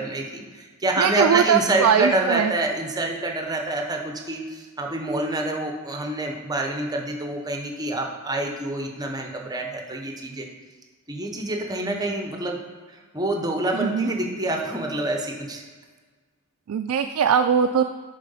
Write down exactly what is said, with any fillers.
करने की। क्या नहीं, हमें नहीं, अपना वो तो इंसल्ट का डर स्वाभाविक है। रहता है इंसल्ट का डर रहता है ऐसा कुछ कि हाँ, भाई मॉल में अगर वो हमने बार्गेनिंग कर दी तो वो कहेंगे कि आप आए क्यों? इतना महँगा ब्रांड है तो ये चीज़ें। तो ये चीज़ें तो कहीं न कहीं मतलब वो हुँ, दोगलापंती हुँ। नहीं दिखती आपको मतलब ऐसी कुछ? देखिए, अब वो तो